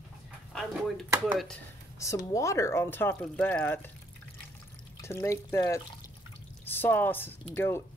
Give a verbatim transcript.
I'm going to put some water on top of that to make that sauce go